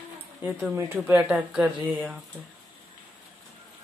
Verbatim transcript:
ये तो मिठू पे अटैक कर रही है यहाँ पे।